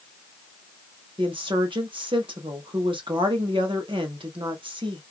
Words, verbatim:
The insurgent sentinel who was guarding the other end did not see.